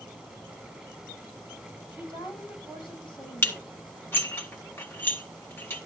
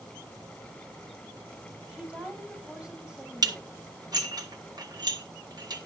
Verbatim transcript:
And now in the course of the same year,